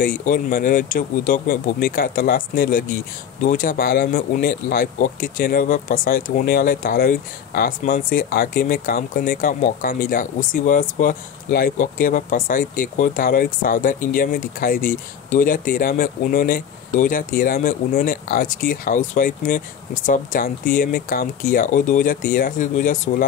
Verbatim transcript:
गई और मनोरंजक उद्योग में भूमिका तलाशने लगी। दो हज़ार बारह में उन्हें लाइव वॉक के चैनल पर प्रसारित होने वाले धारावाहिक आसमान से आगे में काम करने का मौका मिला। उसी वर्ष वह लाइव वॉक के पर प्रसारित एक और धारावाहिक सावधान इंडिया में दिखाई दी। दो हज़ार तेरह में उन्होंने दो हज़ार तेरह में उन्होंने आज की हाउसवाइफ में सब जानती है में काम किया और दो हज़ार तेरह से दो हज़ार सोलह